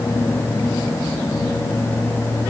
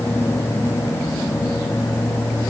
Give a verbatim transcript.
(no speech)